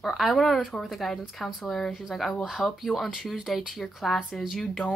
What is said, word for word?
or I went on a tour with a guidance counselor and she's like, I will help you on Tuesday to your classes. You don't